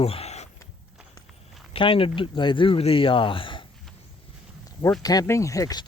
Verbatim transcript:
kind of they do the uh, work camping